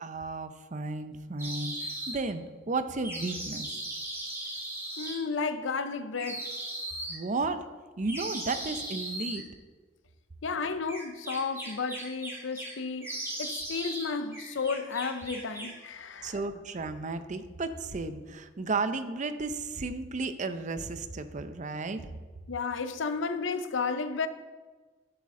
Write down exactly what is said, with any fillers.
Ah, fine, fine. Then, what's your weakness? Hmm, like garlic bread. What? You know that is elite. Yeah, I know. Soft, buttery, crispy. It steals my soul every time. So dramatic, but same. Garlic bread is simply irresistible, right? Yeah, if someone brings garlic bread,